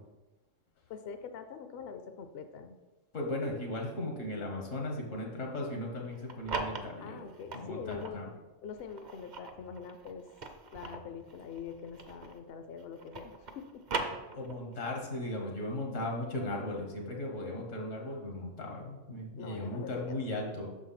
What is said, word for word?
Pues sé de qué trata, nunca me la he visto completa. Pues bueno, igual es como que en el Amazonas si ponen trampas y uno también se pone a Ah, ok, sí, montar, uno, ajá. uno se, se, se imagina pues la película y de que no estaba en hacer algo lo que queremos. O montarse, digamos, yo me montaba mucho en árboles, siempre que podía montar un árbol me montaba, me, y No, yo yo no montar podría. muy alto.